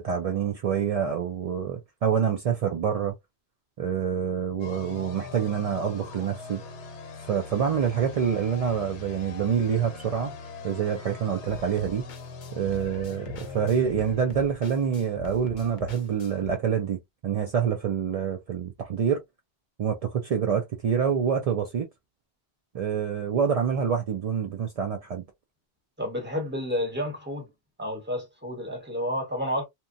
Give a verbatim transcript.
تعبانين شوية أو أو أنا مسافر بره ومحتاج إن أنا أطبخ لنفسي، فبعمل الحاجات اللي أنا يعني بميل ليها بسرعة زي الحاجات اللي أنا قلت لك عليها دي. فهي يعني ده ده اللي خلاني أقول إن أنا بحب الأكلات دي، إن هي سهلة في في التحضير وما بتاخدش إجراءات كتيرة ووقت بسيط، وأقدر أعملها لوحدي بدون بدون استعانة بحد. طب بتحب الجانك فود أو الفاست فود، الأكل اللي هو طبعا وقت